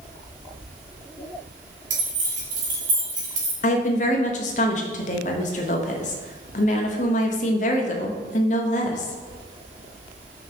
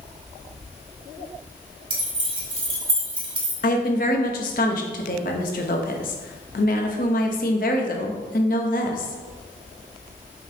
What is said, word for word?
I have been very much astonished today by Mister Lopez, a man of whom I have seen very little and no less.